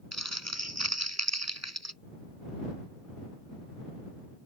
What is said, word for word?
(no speech)